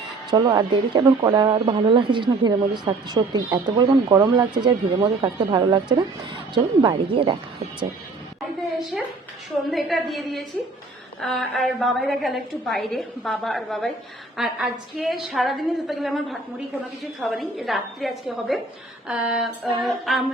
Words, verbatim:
চলো আর দেরি কেন করা, আর ভালো লাগছে না ভিড়ের মধ্যে থাকতে, সত্যি এত পরিমাণ গরম লাগছে যে ভিড়ের মধ্যে থাকতে ভালো লাগছে না। চলো বাড়ি গিয়ে দেখা হচ্ছে। বাড়িতে এসে সন্ধ্যেটা দিয়ে দিয়েছি, আর বাবাইরা গেল একটু বাইরে, বাবা আর বাবাই। আর আজকে সারাদিনে ধরতে গেলে আমার ভাতমুড়ি কোনো কিছু খাওয়া নেই, রাত্রে আজকে হবে